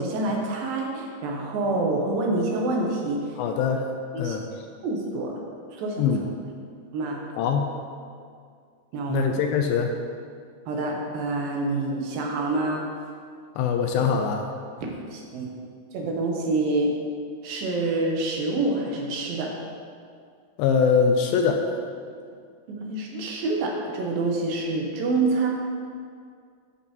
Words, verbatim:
先来猜，然后我会问你一些问题，好的，一些嗯线索缩小出嗯，来吗？好，那我们那你先开始。好的，呃，你想好了吗？啊，我想好了。行，这个东西是食物还是吃的？呃，吃的。这个东西是吃的，这个东西是中餐。